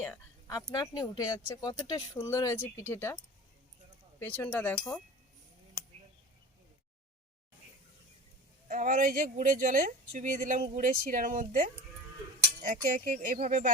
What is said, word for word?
আপনা আপনি উঠে যাচ্ছে। কতটা সুন্দর হয়েছে পিঠেটা, পেছনটা দেখো। আবার ওই যে গুড়ের জলে চুবিয়ে দিলাম গুড়ের শিরার মধ্যে, একে একে এইভাবে